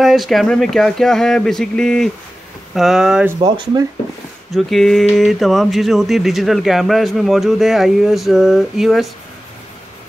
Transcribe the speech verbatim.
इस कैमरे में क्या क्या है बेसिकली इस बॉक्स में, जो कि तमाम चीज़ें होती है। डिजिटल कैमरा इसमें मौजूद है, आई O S E O S